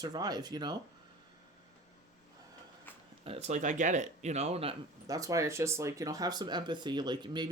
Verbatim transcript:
survive, you know? It's like, I get it, you know? And I, that's why it's just like, you know, have some empathy. Like, maybe